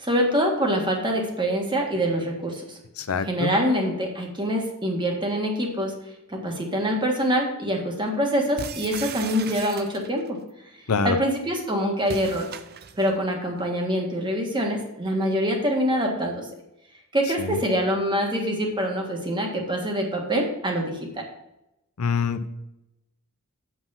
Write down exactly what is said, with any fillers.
sobre todo por la falta de experiencia y de los recursos. Exacto. Generalmente hay quienes invierten en equipos, capacitan al personal y ajustan procesos y eso también lleva mucho tiempo. Al Claro. principio es común que haya errores, pero con acompañamiento y revisiones la mayoría termina adaptándose. ¿Qué crees que Sí. sería lo más difícil para una oficina que pase de papel a lo digital? Mm,